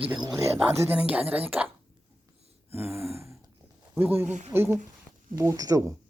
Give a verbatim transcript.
이백억을 해. 나한테 되는 게 아니라니까. 음. 어이구 어이구 어이구 뭐 어쩌자고.